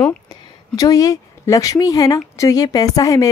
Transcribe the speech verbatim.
जो ये लक्ष्मी है ना, जो ये पैसा है मेरे